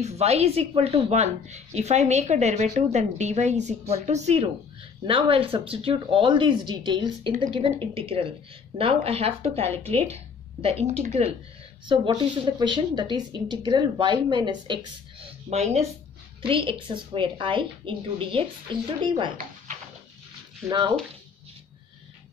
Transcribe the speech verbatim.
If y is equal to one, if I make a derivative, then dy is equal to zero. Now I'll substitute all these details in the given integral. Now I have to calculate the integral. So what is in the question? That is integral y minus x minus three x square I into dx into dy. Now